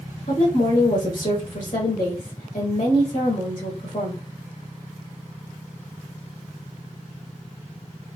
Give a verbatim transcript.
Public mourning was observed for seven days, and many ceremonies were performed.